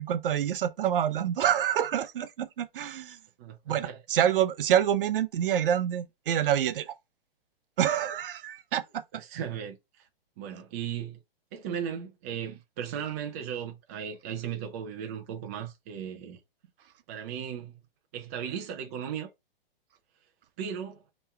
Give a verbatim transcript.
En cuanto a belleza estamos hablando. Bueno, si algo, si algo Menem tenía grande, era la billetera. Bueno, y este Menem, eh, personalmente, yo ahí, ahí sí me tocó vivir un poco más. Eh, para mí, estabiliza la economía, pero